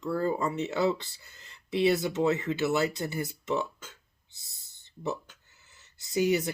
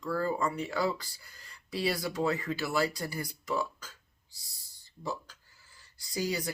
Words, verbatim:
grew on the oaks, B is a boy who delights in his book. Book. C is a